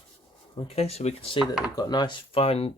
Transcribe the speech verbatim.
Okay, so we can see that we've got nice fine